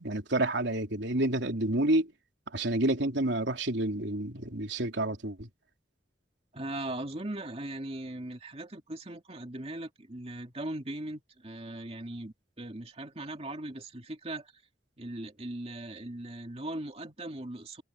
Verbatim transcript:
يعني اقترح عليا كده ايه اللي انت تقدمه لي عشان اجي لك انت، ما اروحش لل- لل- للشركه على طول. آه، أظن يعني من الحاجات الكويسة ممكن أقدمها لك الداون بيمنت. يعني ب- مش عارف معناها بالعربي، بس الفكرة ال- ال- ال- اللي هو المقدم والأقساط